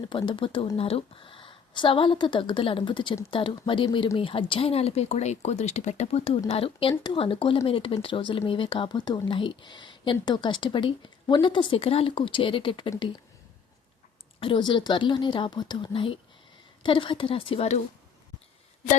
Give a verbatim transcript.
పొందబోతూ ఉన్నారు. సవాళ్లతో తగ్గుదల అనుభూతి చెందుతారు. మరియు మీరు మీ అధ్యయనాలపై కూడా ఎక్కువ దృష్టి పెట్టబోతూ ఉన్నారు. ఎంతో అనుకూలమైనటువంటి రోజులు మీవే కాబోతూ ఉన్నాయి. ఎంతో కష్టపడి ఉన్నత శిఖరాలకు చేరేటటువంటి రోజులు త్వరలోనే రాబోతూ ఉన్నాయి. తరువాత రాశి వారు